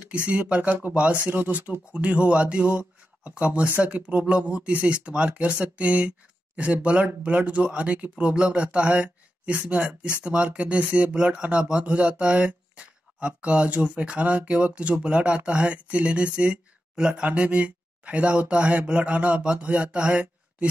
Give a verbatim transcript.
किसी भी प्रकार को बवासीर हो दोस्तों, खूनी हो, आदि हो, आपका मस्सा की प्रॉब्लम हो तो इसे इस्तेमाल कर सकते हैं। जैसे ब्लड ब्लड जो आने की प्रॉब्लम रहता है, इसमें इस्तेमाल करने से ब्लड आना बंद हो जाता है। आपका जो पैखाना के वक्त जो ब्लड आता है, इसे लेने से ब्लड आने में फायदा होता है, ब्लड आना बंद हो जाता है।